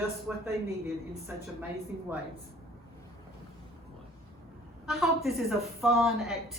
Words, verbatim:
just what they needed in such amazing ways. I hope this is a fun activity.